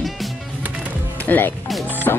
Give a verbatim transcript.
like some